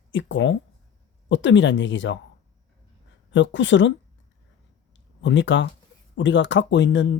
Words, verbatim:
있고 어뜸이란 얘기죠. 구슬은 뭡니까? 우리가 갖고 있는